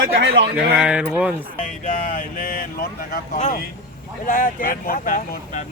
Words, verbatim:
จะให้ลองยังไงทุกคนไม่ได้เล่นรถนะครับตอนนี้แบตหมดแบตหมดแบต